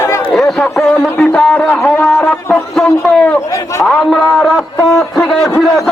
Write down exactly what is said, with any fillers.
এ সকল বিচার হওয়ার পর্যন্ত আমরা রাস্তা থেকে ফিরে